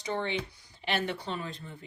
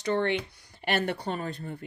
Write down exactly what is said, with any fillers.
story and the Clone Wars movie.